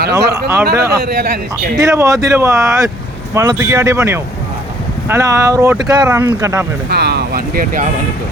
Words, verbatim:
ഇതിലെ പോവാ ഇതിലെ പോവാ വെള്ളത്തേക്ക് ആടിയ പണിയാവും. അല്ല ആ റോഡ് കയറാൻ കണ്ടാറില്ല വണ്ടി